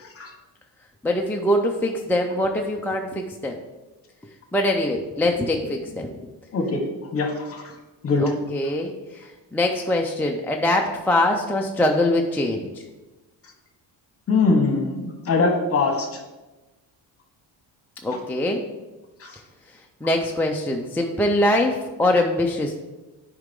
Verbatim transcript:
But if you go to fix them, what if you can't fix them? But anyway, let's take fix them. Okay. Yeah. Good. Okay. Next question. Adapt fast or struggle with change? Hmm. Adapt fast. Okay. Next question. Simple life or ambitious?